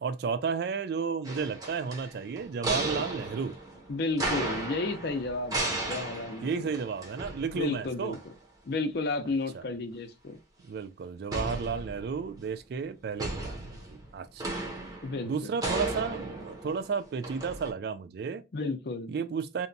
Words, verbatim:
और चौथा है जो मुझे लगता है होना चाहिए, जवाहरलाल नेहरू। बिल्कुल यही सही जवाब है, जवाहरलाल यही सही जवाब है ना, लिख लूं मैं बिल्कुल इसको? बिल्कुल बिल्कुल, आप नोट अच्छा, कर लीजिए इसको। बिल्कुल, जवाहरलाल नेहरू देश के पहले प्रधानमंत्री। अच्छा, बिल्कुल दूसरा थोड़ा सा थोड़ा सा पेचीदा सा लगा मुझे। बिल्कुल ये पूछता है